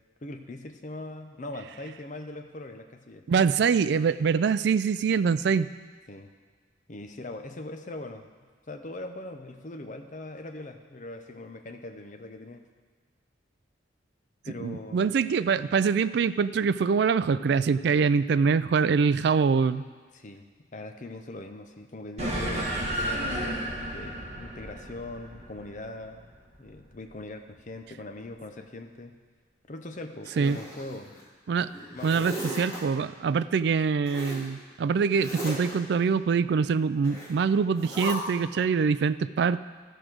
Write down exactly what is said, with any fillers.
Creo que el freezer se llamaba. No, Banzai se llama el de los colores, las casillas. Banzai, eh, ver- ¿verdad? Sí, sí, sí, el Banzai. Sí. Y sí era bueno. Ese, ese era bueno. O sea, todo era bueno. El fútbol igual estaba, era viola, pero así como mecánicas de mierda que tenía. Pero. Bueno, sé que para ese tiempo yo encuentro que fue como la mejor creación que había en internet, jugar el Jabo, weón. Sí, la verdad es que pienso lo mismo, sí. Como que tiene eh, integración, comunidad, eh, te puedes comunicar con gente, con amigos, conocer gente. Red social, pues, Sí. como juego. Una, Más una red social, po. Aparte que aparte que te juntáis con tus amigos, podéis conocer mu- más grupos de gente, ¿cachai? De diferentes partes.